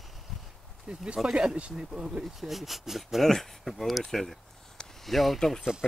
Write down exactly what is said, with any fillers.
Беспорядочные повышали. Беспорядочные повышали. Дело в том, что